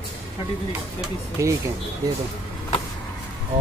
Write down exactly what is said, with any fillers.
ठीक है, दे दो।